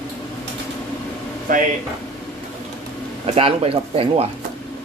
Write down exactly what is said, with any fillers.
ใส่อาจารย์ลงไปครับแป้งนัว